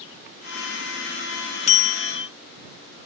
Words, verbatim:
(no speech)